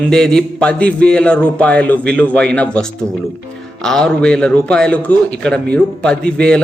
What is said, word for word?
ఉండేది పదివేల రూపాయలు విలువైన వస్తువులు. ఆరు వేల రూపాయలకు ఇక్కడ మీరు పదివేల